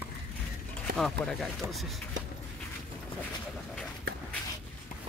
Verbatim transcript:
Vamos por acá entonces.